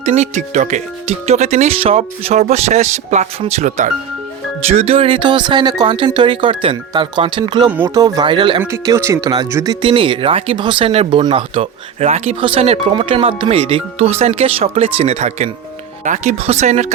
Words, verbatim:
তিনি টিকটকে টিকটকে তিনি সব সর্বশেষ প্ল্যাটফর্ম ছিল তার। যদিও ঋতু হোসাইনে কন্টেন্ট তৈরি করতেন, তার কন্টেন্টগুলো মোটো ভাইরাল, এমনকি কেউ চিনত না যদি তিনি রাকিব হোসেনের বোন না হতো। রাকিব হোসেনের প্রমোটের মাধ্যমেই ঋতু হোসাইনকে সকলে চিনে থাকেন। রাকিব হোসেনের